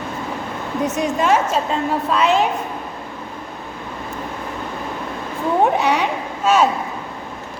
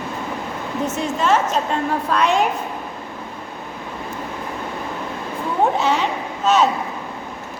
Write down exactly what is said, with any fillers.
This is the chapter number five, food and health.